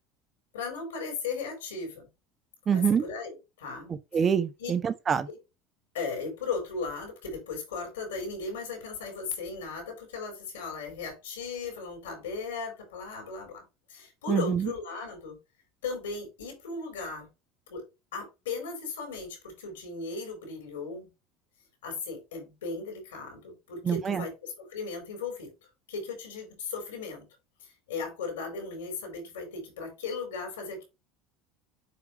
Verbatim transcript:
Pra não parecer reativa, começa Uhum. por aí, tá. Ok, bem E pensado. é, e por outro lado porque depois corta, daí ninguém mais vai pensar em você, em nada, porque ela diz assim: "Ó, ela é reativa, ela não tá aberta, blá, blá, blá". Por Uhum. outro lado, também ir para um lugar por apenas e somente porque o dinheiro brilhou, assim, é bem delicado, Não porque tu é? vai ter sofrimento envolvido. Que que eu te digo de sofrimento? É acordar de manhã e saber que vai ter que ir pra aquele lugar fazer aqui